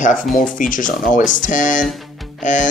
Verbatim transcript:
have more features on O S ten, and